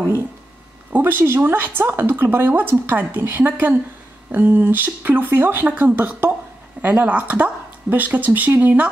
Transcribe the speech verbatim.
وباش يجيونا حتى دوك البريوات مقادين، حنا كنشكلوا فيها وحنا كنضغطوا على العقده باش كتمشي لينا